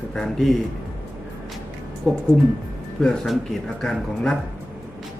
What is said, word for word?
สถานที่ควบคุมเพื่อสังเกตอาการของรัฐ